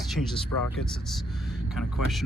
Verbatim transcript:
change the sprockets. It's kind of questionable.